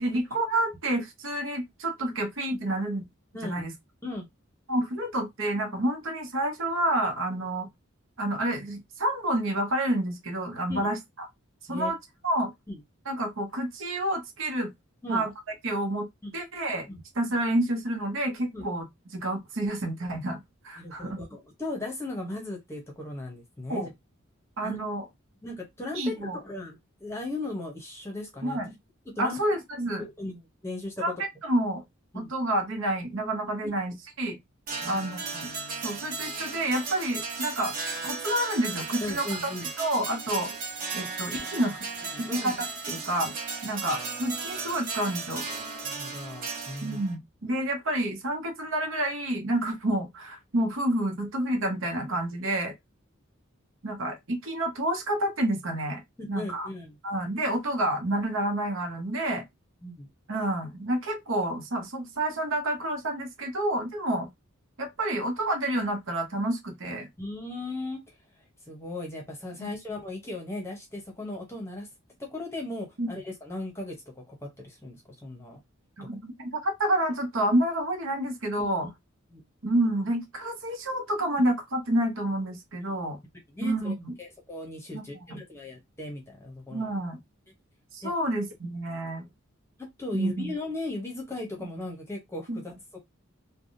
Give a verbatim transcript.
で、リコーダーって普通にちょっと吹けばピーってなるじゃないですか。うん。もうフルートってなんか本当に最初は、あの、あの、あれ、さんぼんに分かれるんですけど、あのバラした。そのうちの、なんかこう、口をつけるパートだけを持って、ひたすら練習するので、結構時間を費やすみたいな。音を出すのがまずっていうところなんですね。あの、なんかトランペットとか、ああいうのも一緒ですかね。はい、あ、そうです、そうです。練習したこと。トランペットも音が出ない、なかなか出ないし、あの、そう、それと一緒で、やっぱり、なんか、コツがあるんですよ。口の形と、あと、えっと、息の吹き方っていうか、なんか、腹筋すごい使うんですよ。うん、で、やっぱり酸欠になるぐらい、なんかもう、もう夫婦ずっと吹いたみたいな感じで、なんか、息の通し方っていうんですかね。なんか、うん、で、音が鳴る鳴らないがあるんで、うん、結構さ、そ最初の段階苦労したんですけど、でも、やっぱり音が出るようになったら楽しくて。うん、すごい。じゃあやっぱさ、最初はもう息をね、出して、そこの音を鳴らすってところでもう、あれですか、何ヶ月とかかかったりするんですか、そんな。かかったかな、ちょっとあんまり覚えてないんですけど、うん、いっかげつ以上とかまではかかってないと思うんですけど。ね、うん、そこに集中してまずはやってみたいなところ、うん。そうですね。あと、指のね、指使いとかもなんか結構複雑そう。